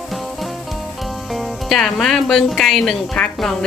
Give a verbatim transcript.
จ้ามาเบิ่งไก่หนึ่งพักน้อง